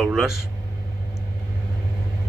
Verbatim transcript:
Yavrular